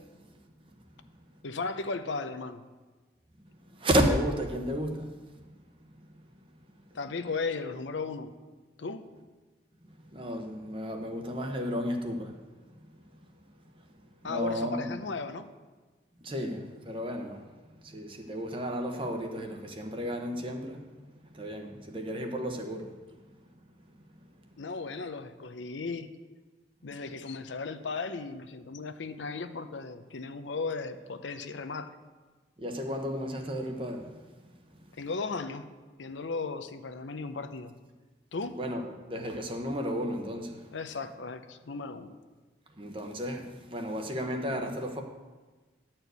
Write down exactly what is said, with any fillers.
Soy fanático del pádel, hermano. ¿Quién te gusta? ¿Quién te gusta? Está pico ella, el número uno. ¿Tú? No, me, me gusta más LeBron y Stupa. Ah, no, bueno, son parejas nuevas, ¿no? Sí, pero bueno, si, si te gusta ganar los favoritos y los que siempre ganan siempre, está bien. Si te quieres ir por lo seguro. No, bueno, los escogí desde que comencé a ver el pádel y me siento muy afín a ellos porque tienen un juego de potencia y remate. ¿Y hace cuánto comenzaste a ver el pádel? Tengo dos años viéndolo sin perderme ni un partido. ¿Tú? Bueno, desde que son número uno, entonces. Exacto, desde que son número uno. Entonces, bueno, básicamente agarraste los